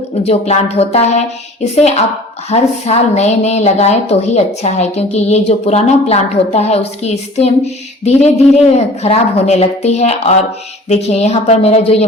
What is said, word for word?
जो प्लांट होता है इसे आप हर साल नए नए लगाएं तो ही अच्छा है, क्योंकि ये जो पुराना प्लांट होता है उसकी स्टेम धीरे धीरे खराब होने लगती है। और देखिए यहाँ पर मेरा जो ये